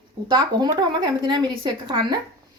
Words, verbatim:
පුතා කොහොමද මම කැමති නැහැ මිරිස් එක්ක කන්න.